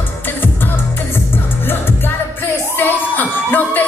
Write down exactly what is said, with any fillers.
Gotta play it safe, huh? No